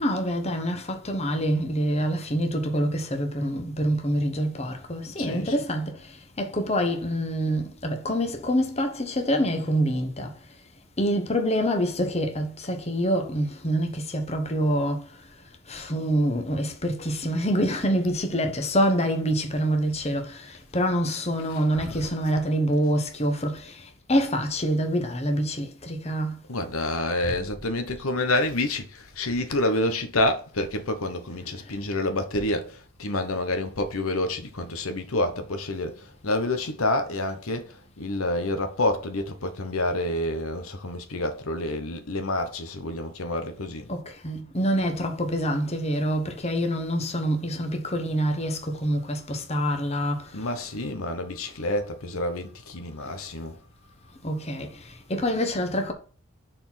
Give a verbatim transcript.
Ah, vabbè, dai, non è affatto male. Le- alla fine è tutto quello che serve per un, per un pomeriggio al parco. Sì, è Sì, sì. interessante. Ecco, poi, mh, vabbè, come, come spazi, eccetera, mi hai convinta. Il problema, visto che eh, sai che io mh, non è che sia proprio mm, espertissima nel guidare le biciclette, cioè so andare in bici per l'amor del cielo, però non sono, non è che sono mai andata nei boschi, offro. È facile da guidare la bici elettrica? Guarda, è esattamente come andare in bici. Scegli tu la velocità, perché poi quando cominci a spingere la batteria ti manda magari un po' più veloce di quanto sei abituata. Puoi scegliere la velocità e anche il, il rapporto. Dietro puoi cambiare, non so come spiegartelo, le, le marce, se vogliamo chiamarle così. Ok, non è troppo pesante, vero? Perché io non, non sono, io sono piccolina, riesco comunque a spostarla. Ma sì, ma una bicicletta peserà venti chili massimo. Ok, e poi invece l'altra cosa...